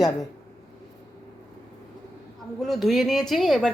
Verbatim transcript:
যাবে। আমগুলো ধুয়ে নিয়েছি, এবার